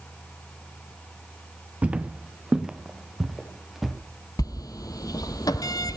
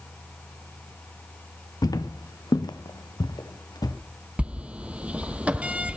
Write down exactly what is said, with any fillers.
(no speech)